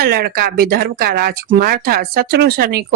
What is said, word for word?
लड़का विदर्भ का राजकुमार था। शत्रु शनि को